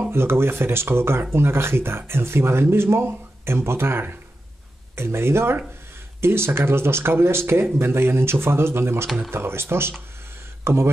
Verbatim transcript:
lo que voy a hacer es colocar una cajita encima del mismo, empotrar el medidor y sacar los dos cables que vendrían enchufados donde hemos conectado estos. Como